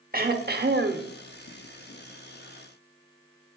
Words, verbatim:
(no speech)